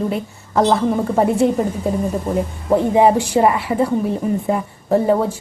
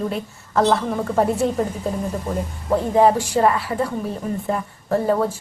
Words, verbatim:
ൂടെ അള്ളാഹു നമുക്ക് പരിചയപ്പെടുത്തി തരുന്നത് പോലെ